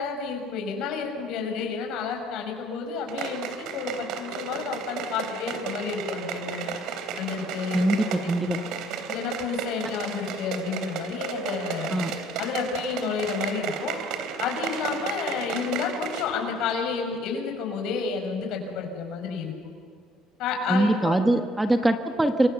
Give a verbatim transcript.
என்னால இருக்க முடியாதுங்க. ஏன்னா நான் அலாரத்த அடிக்கும்போது அப்படியே எழுந்திரிச்சு ஒரு பத்து நிமிஷமாவது நான் உட்காந்து பார்த்துட்டே இருக்க மாரி இருக்கும். கண்டிப்பா, கண்டிப்பா. இல்லன்னா புதுசா என்ன வந்திருக்கு அப்படிங்கிற மாரி அந்த ஆ. அதுல போய் நுழையிற மாரி இருக்கும். அது இல்லாம இருந்தா கொஞ்சம் அந்த காலையில எழு எழுந்திருக்கும்போதே அது வந்து கட்டுப்படுத்துற மாதிரி இருக்கும். அ அது கண்டிப்பா. அது அத கட்டுப்படுத்துற